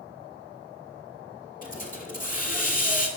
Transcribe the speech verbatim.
(no speech)